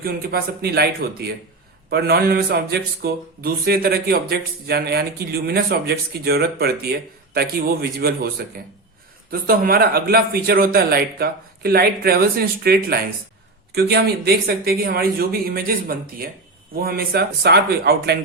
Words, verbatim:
कि उनके पास अपनी लाइट होती है, पर नॉन ल्यूमिनस ऑब्जेक्ट्स को दूसरे तरह की ऑब्जेक्ट्स यानी कि ल्यूमिनस ऑब्जेक्ट्स की जरूरत पड़ती है ताकि वो विजिबल हो सके। दोस्तों हमारा अगला फीचर होता है लाइट का कि light travels in straight lines, क्योंकि हम देख सकते हैं कि हमारी जो भी इमेजेस बनती है वो हमेशा शार्प आउटलाइन